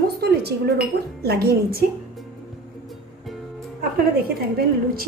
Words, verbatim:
সমস্ত লুচিগুলোর ওপর লাগিয়ে নিচ্ছি। আপনারা দেখে থাকবেন লুচি